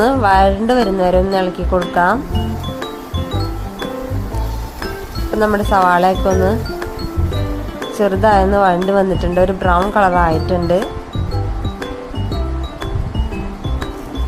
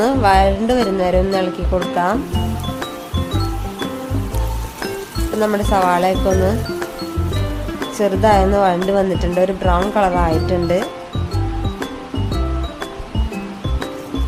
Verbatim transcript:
വഴണ്ട് വരുന്നവരെ ഒന്ന് ഇളക്കി കൊടുക്കാം. നമ്മുടെ സവാളയൊക്കെ ഒന്ന് ചെറുതായൊന്ന് വഴണ്ട് വന്നിട്ടുണ്ട്, ഒരു ബ്രൗൺ കളർ ആയിട്ടുണ്ട്.